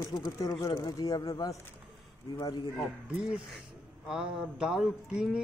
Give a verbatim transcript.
उसको कितने रुपए रखना चाहिए अपने पास बीमारी के लिए? बीस दारू पीनी